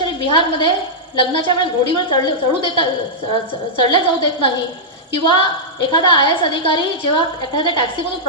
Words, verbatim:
बिहारमध्ये लग्नाच्या वेळेस घोडीवर चढले चढू देता चढल्या जाऊ देत नाही किंवा एखादा आय एस अधिकारी जेव्हा एखाद्या टॅक्सीमध्ये